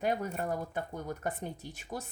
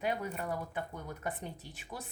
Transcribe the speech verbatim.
Я выбрала вот такую вот косметичку с